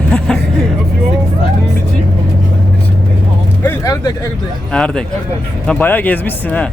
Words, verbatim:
Erdek, Erdek. Erdek. Sen bayağı gezmişsin ha.